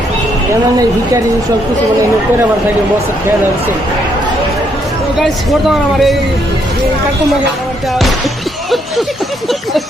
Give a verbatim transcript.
এমন এই ভিকারি সব কিছু মানে করে আমার থাকে বসে খেয়ে যাচ্ছে। তো গাইস বর্তমানে আমার এই কাকুর মাকে আমার